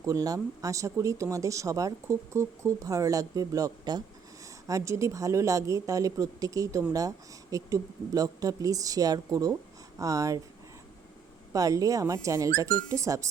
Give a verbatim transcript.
করলাম। আশা করি তোমাদের সবার খুব খুব খুব ভালো লাগবে ব্লগটা। আর যদি ভালো লাগে তাহলে প্রত্যেকেই তোমরা একটু ব্লগটা প্লিজ শেয়ার করো, আর পারলে আমার চ্যানেলটাকে একটু সাবস্ক্রাইব